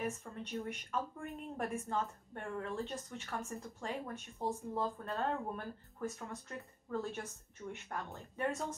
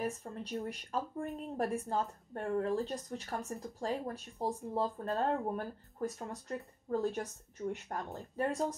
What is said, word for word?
is from a Jewish upbringing but is not very religious, which comes into play when she falls in love with another woman who is from a strict religious Jewish family. There is also